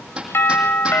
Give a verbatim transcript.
(no speech)